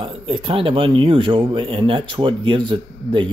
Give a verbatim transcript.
It's kind of unusual, and that's what gives it the